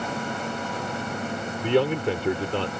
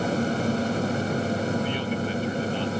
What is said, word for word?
The young adventure did not